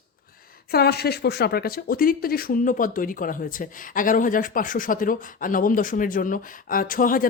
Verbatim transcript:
sir আমার শেষ প্রশ্ন আপনার কাছে, অতিরিক্ত যে শূন্য পদ তৈরি করা হয়েছে এগারো হাজার পাঁচশো সতেরো নবম দশমের জন্য, ছ হাজার